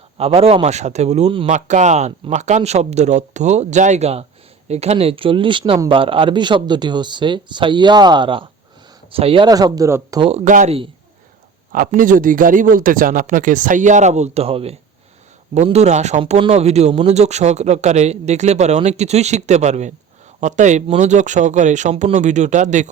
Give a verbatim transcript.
আবারও আমার সাথে বলুন মাকান। মাকান শব্দের অর্থ জায়গা। এখানে চল্লিশ নাম্বার আরবি শব্দটি হচ্ছে সাইয়ারা। সাইয়ারা শব্দের অর্থ গাড়ি। আপনি যদি গাড়ি বলতে চান আপনাকে সাইয়ারা বলতে হবে। বন্ধুরা, সম্পূর্ণ ভিডিও মনোযোগ সহকারে দেখলে পরে অনেক কিছুই শিখতে পারবেন। অতএব মনোযোগ সহকারে সম্পূর্ণ ভিডিওটা দেখুন।